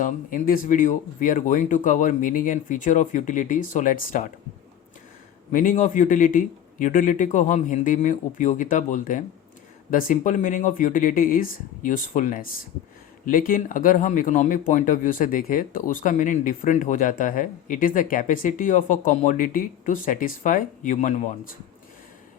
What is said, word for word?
In this video, we are going to cover meaning and feature of utility. So let's start. Meaning of utility. Utility को हम हिंदी में उपयोगिता बोलते हैं. The simple meaning of utility is usefulness. लेकिन अगर हम इकोनॉमिक पॉइंट ऑफ व्यू से देखें तो उसका मीनिंग डिफरेंट हो जाता है. It is the capacity of a commodity to satisfy human wants.